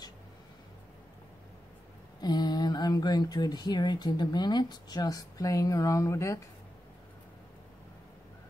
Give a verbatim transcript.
and I'm going to adhere it in a minute, just playing around with it.